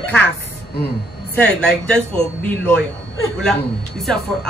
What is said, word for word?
cast. Mm. Said like just for being loyal. Mm. You see, for